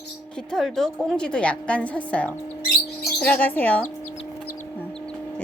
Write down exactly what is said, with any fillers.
깃털도 꽁지도 약간 샀어요. 들어가세요.